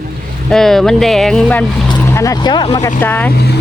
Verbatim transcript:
เออมันแดงมันอันนั้นเจาะมันกระจาย